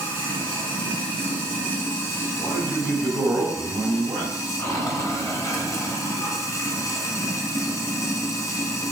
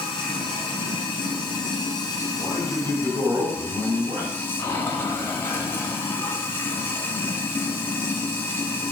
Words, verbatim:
Why did you leave the door open when you went?